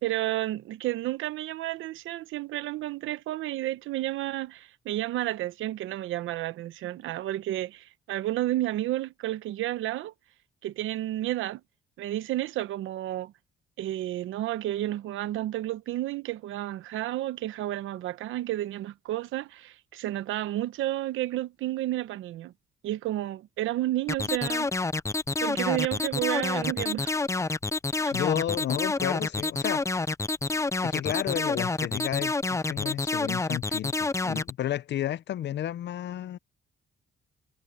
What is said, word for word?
Pero es que nunca me llamó la atención, siempre lo encontré fome y de hecho me llama, me llama la atención que no me llama la atención. Ah, porque algunos de mis amigos con los que yo he hablado, que tienen mi edad, me dicen eso, como, eh, no, que ellos no jugaban tanto Club Penguin, que jugaban Jabo, que Jabo era más bacán, que tenía más cosas, que se notaba mucho que Club Penguin era para niños. Y es como, éramos niños, o sea, ¿por qué tendríamos que jugar? No entiendo. Yo, no, claro que sí. O sea, es que claro, la estética del Club Penguin es súper infantil, pero las actividades también eran más,